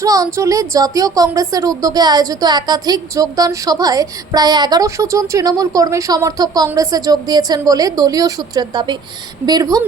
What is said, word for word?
অঞ্চলে জাতীয় কংগ্রেসের উদ্যোগে আয়োজিত একাধিক যোগদান সভায় প্রায় এগারোশো জন তৃণমূল কর্মী সমর্থক কংগ্রেসে যোগ দিয়েছেন বলে দলীয় সূত্রের দাবি। বীরভূম